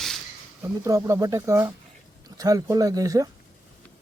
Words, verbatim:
તો મિત્રો આપણા બટાકા છાલ ફોલાઈ ગઈ છે।